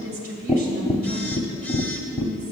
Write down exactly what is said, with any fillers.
distribution of